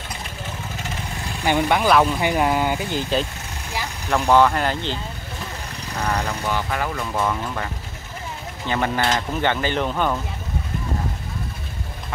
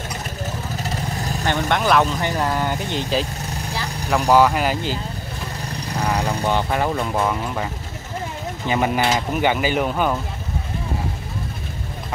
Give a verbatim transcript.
Này mình bán lòng hay là cái gì chị? Dạ. Lòng bò hay là cái gì? Dạ, à, lòng bò, phá lấu lòng bò nha các bạn. Nhà mình cũng gần đây luôn phải không? Dạ.